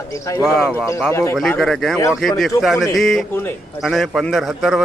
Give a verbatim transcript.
વાહ વાહ, બાબો ભલી કરે કે ઓખી દેખતા નથી અને પંદર સત્તર